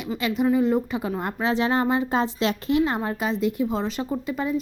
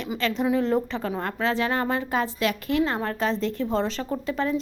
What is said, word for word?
এক ধরনের লোক ঠকানো। আপনারা যারা আমার কাজ দেখেন, আমার কাজ দেখে ভরসা করতে পারেন,